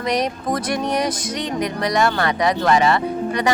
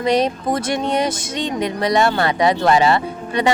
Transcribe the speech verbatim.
में पूजनीय श्री निर्मला माता द्वारा प्रदान